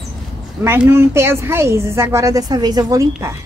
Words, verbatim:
Mas não limpei as raízes. Agora, dessa vez, eu vou limpar.